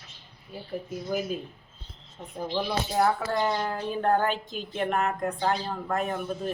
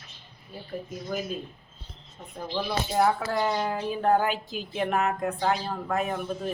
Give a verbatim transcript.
એક હતી વલી પછી ઓલો કે આકડે ઈંડા રાખી કે ના કે સાયન બાયન બધું